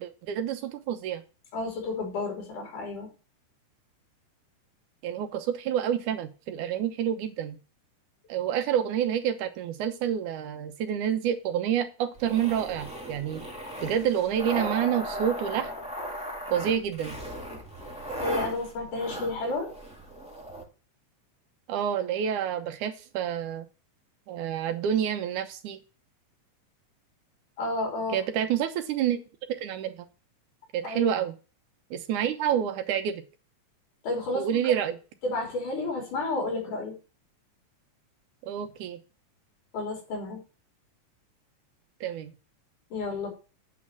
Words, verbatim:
بجد صوته فظيع. اه صوته جبار بصراحة، ايوه. يعني هو كصوت حلو قوي فعلا، في الاغاني حلو جدا. واخر اغنيه اللي هي كانت بتاعت المسلسل آه، سيد الناس، دي اغنيه اكتر من رائعه يعني. بجد الاغنيه ليها معنى وصوت ولحن فظيع جدا. هي انا ما سمعتهاش، هي حلوة. اه اللي هي بخاف آه، آه، على الدنيا من نفسي. اه اه. كانت بتاعت مسلسل سيد الناس اللي كان عاملها، كانت حلوه ايوه. قوي. اسمعيها وهتعجبك، طيب خلاص، وقولي لي ممكن رايك. تبعتيها لي وهسمعها واقول لك رأيي. اوكي. خلاص تمام. تمام. يلا.